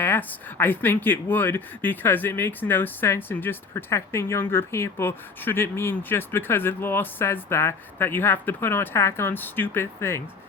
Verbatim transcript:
pass? I think it would, because it makes no sense, and just protecting younger people shouldn't mean just because the law says that, that you have to put an attack on stupid things.